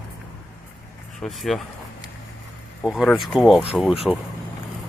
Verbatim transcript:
Щось я погарячкував, що вийшов